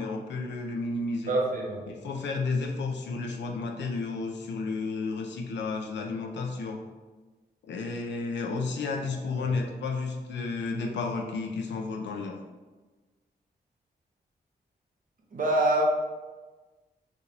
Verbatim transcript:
On peut le, le Tout à minimiser. fait, ouais. Il faut faire des efforts sur le choix de matériaux, sur le recyclage, l'alimentation. Et aussi un discours honnête, pas juste euh, des paroles qui, qui s'envolent dans l'air. Bah,